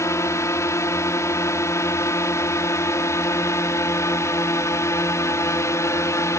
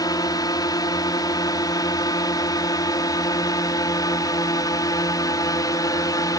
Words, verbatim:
(no speech)